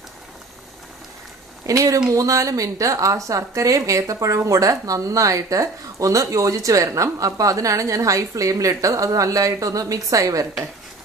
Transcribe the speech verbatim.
ഇനി ഒരു മൂന്നാല് മിനിറ്റ് ആ ശർക്കരയും ഏത്തപ്പഴവും കൂടെ നന്നായിട്ട് ഒന്ന് യോജിച്ച് വരണം. അപ്പോൾ അതിനാണ് ഞാൻ ഹൈ ഫ്ലെയിമിലിട്ട് അത് നല്ലതായിട്ടൊന്ന് മിക്സ് ആയി വരട്ടെ.